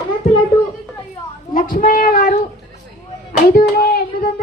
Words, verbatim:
అనంతలడ్డు లక్ష్మయ్య గారు ఐదు వేల ఎనిమిది వందల